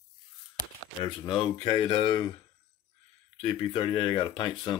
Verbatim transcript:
There's an old Kato G P thirty-eight. I got to paint something